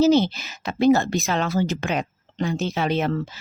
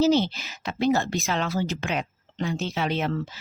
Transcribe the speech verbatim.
Ini, tapi nggak bisa langsung jebret. Nanti kalian